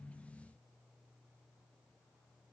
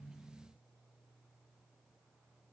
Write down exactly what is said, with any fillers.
(no speech)